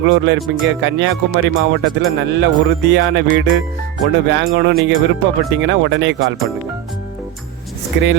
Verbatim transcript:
பெங்களூரில் இருப்பீங்க, கன்னியாகுமரி மாவட்டத்தில் நல்ல உறுதியான வீடு ஒன்று வாங்கணும் நீங்கள் விருப்பப்பட்டீங்கன்னா உடனே கால் பண்ணுங்கள். ஸ்க்ரீனில்